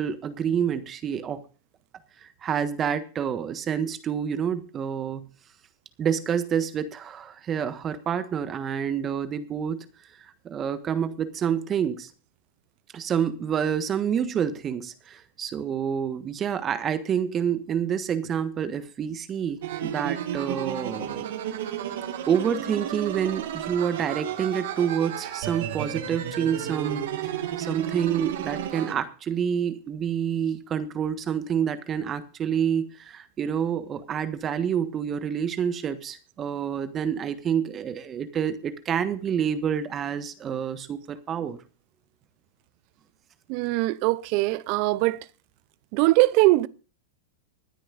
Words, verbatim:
agreement. She op- has that uh, sense to, you know, uh, discuss this with her, her partner, and uh, they both uh, come up with some things, some uh, some mutual things. So yeah, I, I think in in this example, if we see that uh, overthinking, when you are directing it towards some positive change, some something that can actually be controlled, something that can actually, you know, add value to your relationships, uh, then I think it it can be labeled as a superpower. Hmm, okay, uh, but don't you think